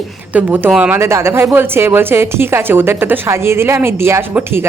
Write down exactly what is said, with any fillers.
তো তো আমাদের দাদাভাই বলছে বলছে ঠিক আছে ওদেরটা তো সাজিয়ে দিলে আমি দিয়ে আসবো, ঠিক